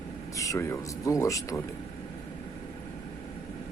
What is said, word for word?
Ты что, ее вздуло, что ли?